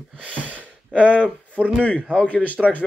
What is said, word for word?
Uh, voor nu hou ik jullie straks weer